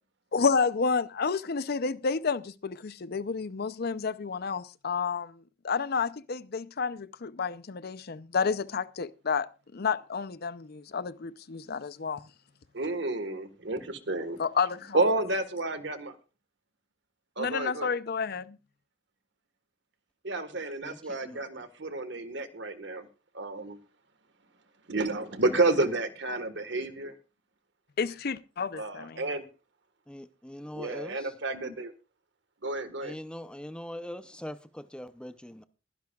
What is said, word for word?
Wagwan. I was gonna say they, they don't just bully Christians, they bully Muslims, everyone else. Um, I don't know. I think they, they try and recruit by intimidation. That is a tactic that not only them use, other groups use that as well. Hmm, interesting. Or other well, that's why I got my. Oh, no, no, no. Sorry, go ahead. Yeah, I'm saying, and that's why I got my foot on their neck right now. Um, you know, because of that kind of behavior. It's too childish. Uh, I mean. And you, you know what yeah, else? And the fact that they go ahead, go ahead. And you know, you know what else? Sorry for cut you off, brethren.